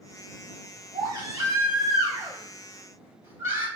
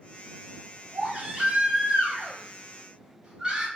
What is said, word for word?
(no speech)